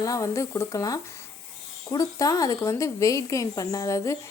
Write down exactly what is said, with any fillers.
எல்லாம் வந்து கொடுக்கலாம். கொடுத்தா அதுக்கு வந்து வெயிட் கெயின் பண்ண, அதாவது